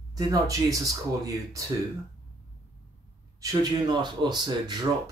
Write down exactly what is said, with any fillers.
Did not Jesus call you too? Should you not also drop